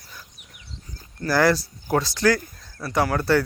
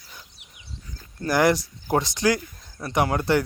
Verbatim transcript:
ನ್ಯಾಯ ಕೊಡಿಸ್ಲಿ ಅಂತ ಮಾಡ್ತಾಯಿದ್ದೀನಿ.